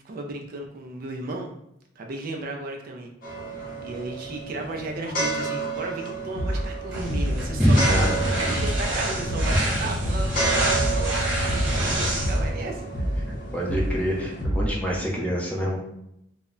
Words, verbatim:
ficava brincando com o meu irmão, acabei de lembrar agora aqui também. E a gente criava umas regras juntos, assim, bora ver que toma mais cartão vermelho, vai ser só cartão, tá cartão, pessoal, vai ficar, vai nessa. Pode crer, é bom demais ser criança, né?